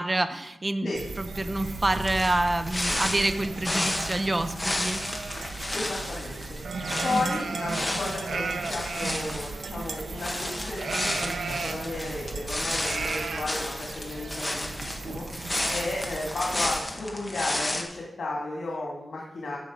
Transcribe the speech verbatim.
in pro per non far, mhmm, avere quel pregiudizio agli ospiti. Esattamente. Poi un'altra cosa che ho iniziato, diciamo, una soluzione per rimanere è vado a sfogliare il ricettario. Io ho un macchinario